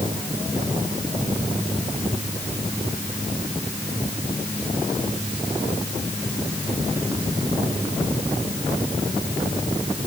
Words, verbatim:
(no speech)